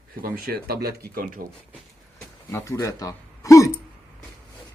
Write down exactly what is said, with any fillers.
Chyba mi się tabletki kończą. Na Tureta. Chuj!